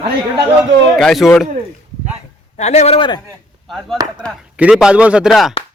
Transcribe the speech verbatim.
काय सोड? बरोबर आहे. किती? पाच बॉल सतरा.